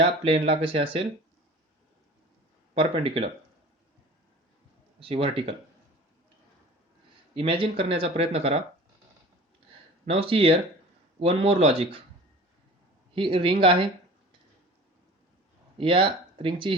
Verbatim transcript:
या प्लेनला कशी असेल परपेंडिक्युलर अशी व्हर्टिकल. इमॅजिन करण्याचा प्रयत्न करा. Now see here one more logic. He ring आहे. या रिंगची